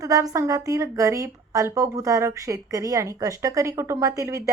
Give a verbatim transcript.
मतदारसंघातील गरीब, अल्पभूधारक शेतकरी आणि कष्टकरी कुटुंबातील विद्यार्थी